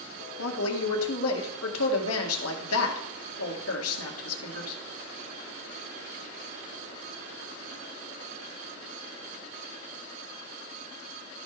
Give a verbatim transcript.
Luckily, you were too late, for Tota vanished like that. Old Hirsch snapped his fingers.